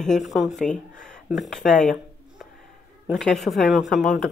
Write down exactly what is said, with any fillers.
هيتكم فيه بكفاية. قلت لها شوفي المكان برضه